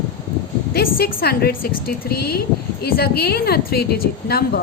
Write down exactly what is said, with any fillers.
This six hundred sixty-three is again a three digit number.